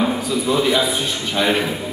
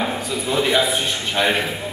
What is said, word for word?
So würde er sich gestalten.